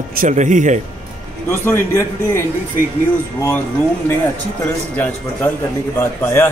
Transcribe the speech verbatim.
चल रही है। दोस्तों, India today anti fake news war room ने अच्छी तरह से जांच पड़ताल करने के बाद पाया